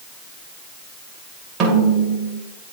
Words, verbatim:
(no speech)